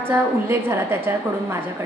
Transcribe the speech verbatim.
चा उल्लेख झाला त्याच्याकडून माझ्याकडे